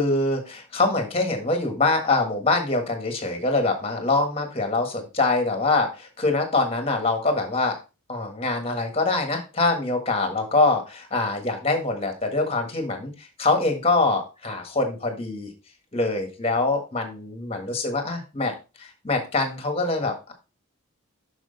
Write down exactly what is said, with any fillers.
คือเขาเหมือนแค่เห็นว่าอยู่บ้านอ่าหมู่บ้านเดียวกันเฉยๆก็เลยแบบมาลองมาเผื่อเราสนใจแต่ว่าคือณตอนนั้นน่ะเราก็แบบว่าเอ่องานอะไรก็ได้นะถ้ามีโอกาสเราก็อ่าอยากได้หมดแหละแต่ด้วยความที่เหมือนเขาเองก็หาคนพอดีเลยแล้วมันเหมือนรู้สึกว่าอะแมตช์แมตช์กันเขาก็เลยแบบ